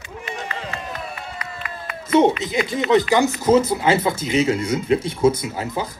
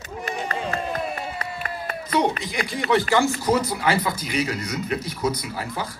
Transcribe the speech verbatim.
So, ich erkläre euch ganz kurz und einfach die Regeln. Die sind wirklich kurz und einfach.